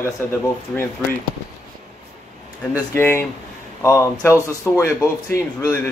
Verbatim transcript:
Like I said, they're both three and three. And this game um, tells the story of both teams really this